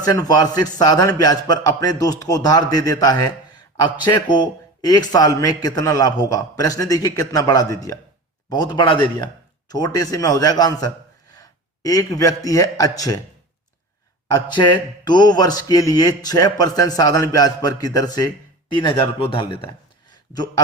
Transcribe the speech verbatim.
वार्षिक साधारण ब्याज पर अपने दोस्त को उधार दे देता है, अक्षय को एक साल में कितना लाभ होगा। प्रश्न देखिए कितना बड़ा दे दिया, बहुत बड़ा दे दिया, छोटे से में हो जाएगा आंसर। एक व्यक्ति है अक्षय, अक्षय दो वर्ष के लिए छह परसेंट साधारण ब्याज पर की दर से तीन हजार रुपये उधार लेता है। जो